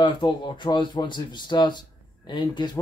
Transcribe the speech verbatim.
I thought I'll try this one, see if it starts, and guess what?